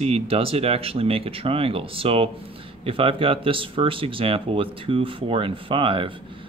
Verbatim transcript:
see, does it actually make a triangle? So if I've got this first example with two, four, and five,